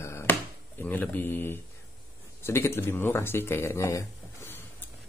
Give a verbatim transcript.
Uh, ini lebih sedikit lebih murah sih kayaknya ya.